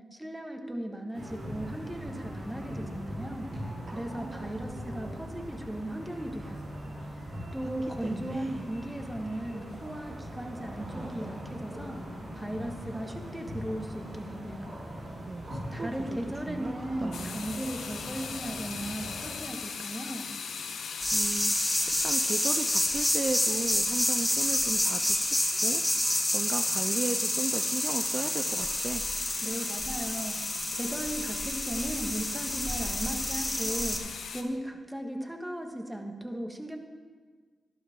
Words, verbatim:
실내 활동이 많아지고 환기를 잘 안 하게 되잖아요. 그래서 바이러스가 퍼지기 좋은 환경이 돼요. 또 건조한 공기에서는 코와 기관지 안쪽이 약해져서 바이러스가 쉽게 들어올 수 있게 되고요. 다른 계절에는 감기를 덜 걸리하거나 어떻게 해야 될까요? 음, 일단 계절이 바뀔 때에도 항상 손을 좀 자주 씻고 건강 관리에도 좀 더 신경을 써야 될 것 같아. 네, 맞아요. 계절이 바뀔 때는 물타기를 알맞게 하고 몸이 갑자기 차가워지지 않도록 신경